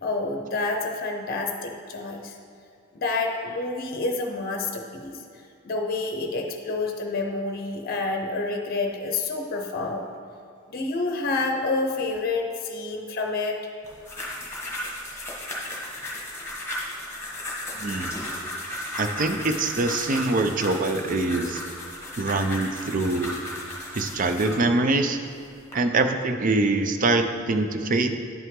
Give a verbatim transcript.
Oh, that's a fantastic choice. That movie is a masterpiece. The way it explores the memory and regret is so profound. Do you have a favorite scene from it? I think it's the scene where Joel is running through his childhood memories and everything is starting to fade.